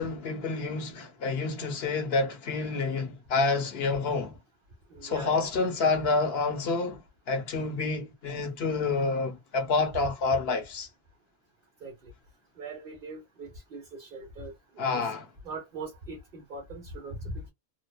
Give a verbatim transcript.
People use uh, used to say that feel as your home. So Yeah, hostels are the also uh, to be uh, to uh, a part of our lives. exactly. Where we live, which gives us shelter, which is Ah, not most it's important, should also be